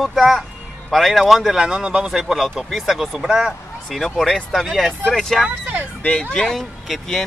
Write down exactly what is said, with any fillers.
Para ir a Wonderland no nos vamos a ir por la autopista acostumbrada, sino por esta vía estrecha de Jane que tiene